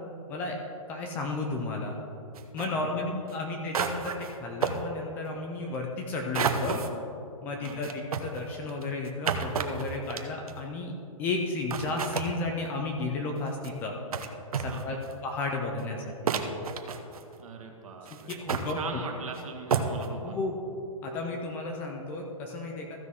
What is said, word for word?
मला काय सांगू तुम्हाला. मग नॉर्मली आम्ही त्याच्यानंतर ते खाल्लं. मग नंतर आम्ही वरती चढलो होतो. मग तिथं देवीचं दर्शन वगैरे घेतलं, फोटो वगैरे काढला. आणि एक सीन ज्या सीनसाठी आम्ही गेलेलो खास तिथं सगळ्यात पहाड बघण्यासाठी. अरे बाप, खूप छान वाटलं असेल म्हणजे तुम्हाला बाबा. हो, आता मी तुम्हाला सांगतो कसं माहितीये का,